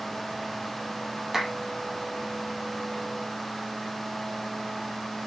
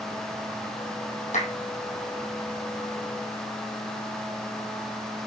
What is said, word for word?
(no speech)